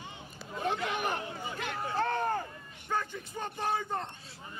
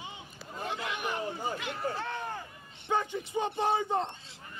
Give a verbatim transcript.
Patrick, swap over!